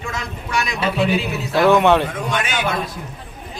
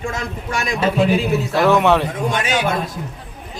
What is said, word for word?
ટુકડાને ટુકડાને બદલી કરી મેલી સારો માળે